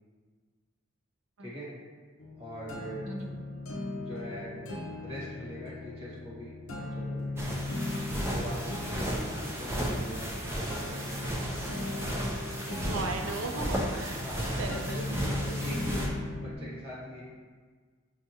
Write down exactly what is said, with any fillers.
ठीक है? और हुँ। जो है रेस्ट मिलेगा टीचर्स को भी, बच्चों को भी। तो आप उसको जो है फ़ॉलो करें। I know. हाँ, Terrible. मतलब एक बच्चे के साथ ये